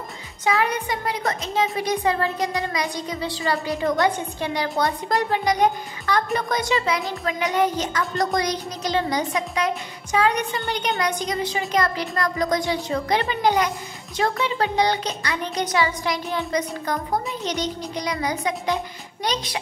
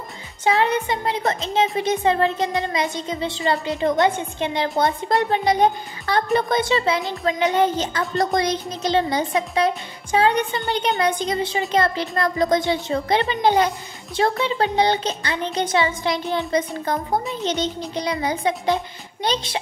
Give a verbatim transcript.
चार दिसंबर को इनएफिनिटी सर्वर के अंदर मैजिक के विस्टोर अपडेट होगा, जिसके अंदर पॉसिबल बंडल है आप लोग को जो बैनिट बंडल है ये आप लोग को देखने के लिए मिल सकता है। चार दिसंबर के मैजिक के विस्टोर के अपडेट में आप लोग को जो जोकर बंडल है, जोकर बंडल के आने के chance ninety nine percent confirm है, ये देखने के लिए मिल सकता है। नेक्स्ट